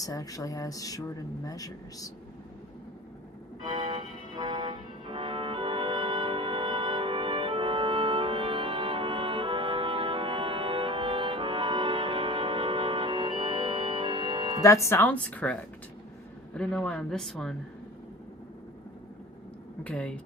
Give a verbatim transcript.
This actually has shortened measures. That sounds correct. I don't know why on this one. Okay,